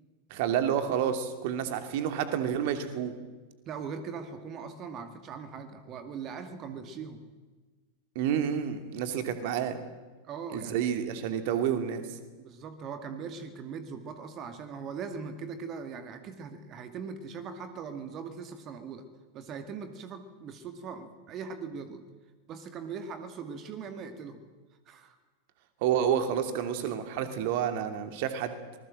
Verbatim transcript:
خلاه اللي هو خلاص كل الناس عارفينه حتى من غير ما يشوفوه. لا وغير كده الحكومة أصلا ما عرفتش عنه حاجة، و- واللي عرفه كان بيرشيهم. امم الناس اللي كانت معاه اه يعني ازاي عشان يتوهوا الناس. بالظبط، هو كان بيرشي كمية ضباط أصلا، عشان هو لازم كده كده يعني، أكيد هت- هيتم اكتشافك حتى لو من ضابط لسه في سنة أولى، بس هيتم اكتشافك بالصدفة، أي حد بيغلط. بس كان بيلحق نفسه بيرشيهم يا إما يقتلهم. هو هو خلاص كان وصل لمرحلة اللي هو انا انا مش شايف حد.